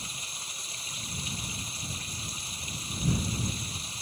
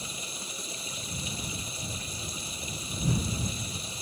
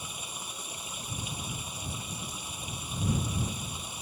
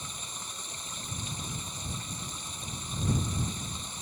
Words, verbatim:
(no speech)